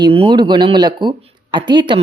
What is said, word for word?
ఈ మూడు గుణములకు అతీతమైన